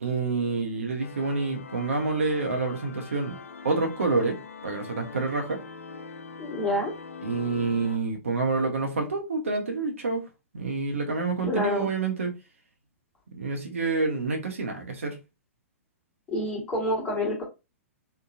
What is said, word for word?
Y le dije, bueno, y pongámosle a la presentación otros colores, para que no sea tan cara raja. Ya. Y pongámosle lo que nos faltó, pues del anterior y chao. Y le cambiamos contenido, claro. Obviamente. Y así que no hay casi nada que hacer. ¿Y cómo cambiarle